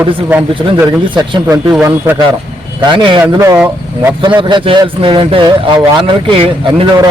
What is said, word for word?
నోటీసులు పంపించడం జరిగింది సెక్షన్ ట్వంటీ వన్ ప్రకారం. కానీ అందులో మొట్టమొదటిగా చేయాల్సింది ఏంటంటే ఆ వానర్కి అన్ని వివరాలు